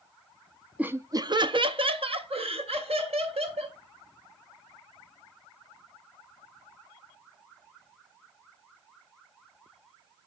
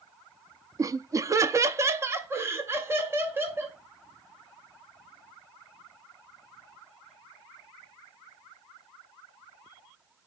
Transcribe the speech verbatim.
(no speech)